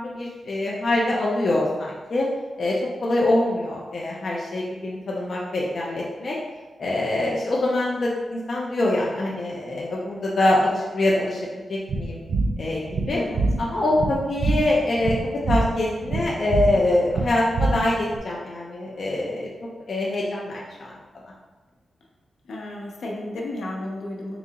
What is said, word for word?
bir, eee, hâlde alıyor sanki. Eee, çok kolay olmuyor, eee, her şeyi birbirini tanımak ve ilerletmek. Eee, işte, o zaman da insan diyor yani, hani, eee, burada da alış buraya da alışabilecek miyim, eee, gibi. Evet. Ama o kafeyi, eee, kafe tavsiyesini, eee, hayatıma dâhil edeceğim yani. Eee, çok, eee, heyecan verdi şu an bana. Eee, sevindim, yani, bunu duyduğuma.